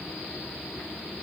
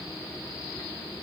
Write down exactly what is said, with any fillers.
(no speech)